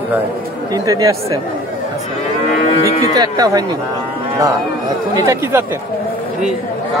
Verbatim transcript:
তিনটে নিয়ে আসছেন, আচ্ছা বিক্রি তো একটা হয়নি না। এটা কি জাতের?